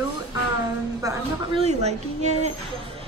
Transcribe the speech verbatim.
um, but I'm not really liking it.